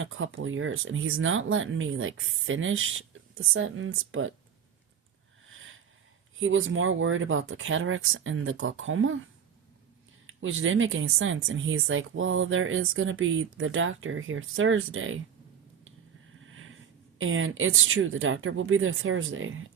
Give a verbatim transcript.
a couple years, and he's not letting me, like, finish the sentence, but he was more worried about the cataracts and the glaucoma, which didn't make any sense. And he's like, well, there is going to be the doctor here Thursday. And it's true, the doctor will be there Thursday.